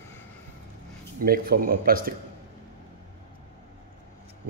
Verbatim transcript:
make from a plastic.